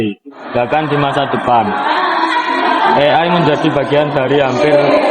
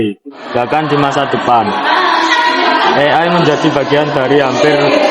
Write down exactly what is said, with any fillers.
bahkan di masa depan A I menjadi bagian dari hampir